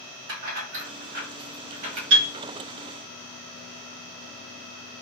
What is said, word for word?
(no speech)